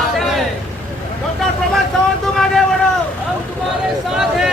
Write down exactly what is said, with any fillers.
Doctor प्रभात सावंत तुम आगे बढ़ो, हम तुम्हारे साथ हैं।